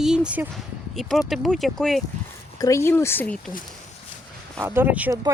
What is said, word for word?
українців і проти будь-якої країни світу. А, до речі, от